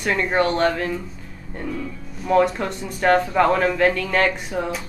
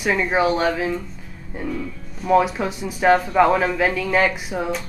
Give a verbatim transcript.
Serena Girl eleven, and I'm always posting stuff about when I'm vending next, so